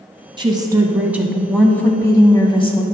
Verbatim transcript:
She stood rigid, one foot beating nervously.